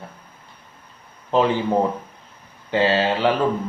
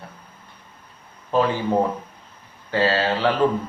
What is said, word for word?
พอรีโมทแต่ละรุ่น